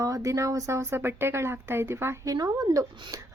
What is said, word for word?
ದಿನ ಹೊಸ ಹೊಸ ಬಟ್ಟೆಗಳು ಹಾಕ್ತಾ ಇದ್ದೀವ, ಏನೋ ಒಂದು